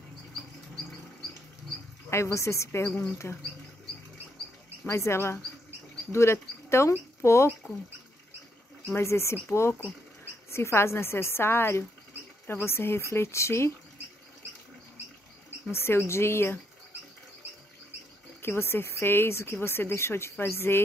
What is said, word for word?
Aí você se pergunta, mas ela dura tão pouco, mas esse pouco se faz necessário para você refletir no seu dia, o que você fez, o que você deixou de fazer,